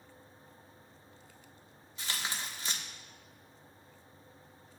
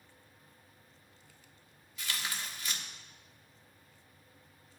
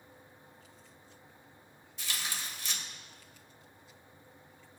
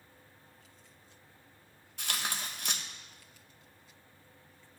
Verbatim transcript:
(no speech)